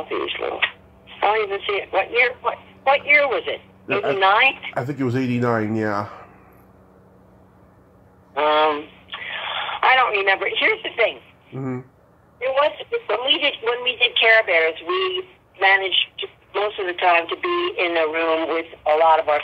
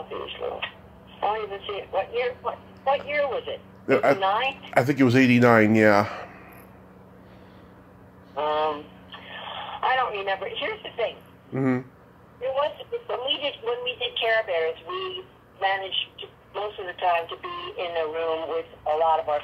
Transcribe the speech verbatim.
I don't even see it. What year? What what year was it? eighty-nine? I, I think it was eighty-nine. Yeah. Um, I don't remember. Here's the thing. Mm-hmm. It was when we did when we did Care Bears, we managed to, most of the time to be in a room with a lot of our